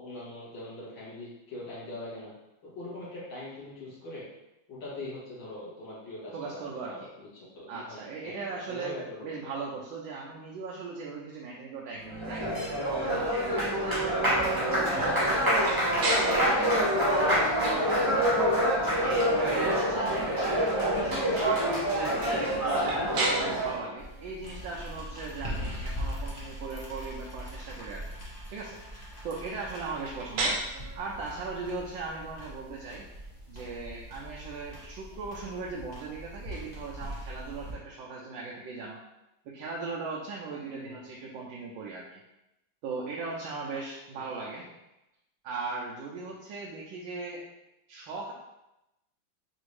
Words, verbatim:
অন্যান্য যেমন ধরো ফ্যামিলি কেউ টাইম দেওয়া লাগে না, তো ওরকম একটা টাইম তুমি চুজ করে ওটাতেই হচ্ছে ধরো তোমার প্রিয় ফোকাস কাজগুলো করবো আর কি। করা, বুঝছো? তো আচ্ছা, এইভাবে, এ- এটা হ্যাঁ আসলে এভাবে একটা করো। বেশ ভালো করছো যে আমি নিজেও আসলে সেভাবে কিছু মেনটেন করে টাইম মেনটেন রাখি না। এই জিনিসটা আসলে হচ্ছে যে আমি এখনো কন্টিনিউ করে করে বা করার চেষ্টা করি আর কি। ঠিক আছে, তো এটা আসলে আমার বেশ পছন্দ। আর তাছাড়াও যদি হচ্ছে আমি তোমাকে বলতে চাই যে আমি আসলে শুক্র ও শনিবার যে বন্ধ দিনটা থাকে এই দিন হচ্ছে আমার খেলাধুলার তো একটা শখ আছে, তুমি আগে থেকেই জানো। তো খেলাধুলাটা হচ্ছে আমি ওই দুইটা দিন হচ্ছে একটু কন্টিনিউ করি আর কি। তো এটা হচ্ছে আমার বেশ ভালো আচ্ছা লাগে। আচ্ছা। আর যদি হচ্ছে দেখি যে শখ